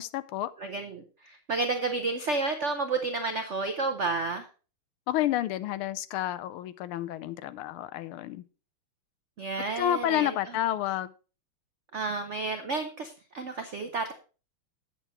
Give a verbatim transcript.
Musta po? Magan magandang gabi din sa'yo. Ito mabuti naman ako, ikaw ba? Okey lang din halos kauuwi ko lang galing trabaho, ayun. Ba't ka nga 'Yan, pala ayun pa napatawag? Ah, mer meron kas ano kasi tata